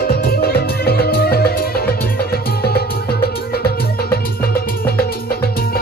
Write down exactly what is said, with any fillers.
(no speech)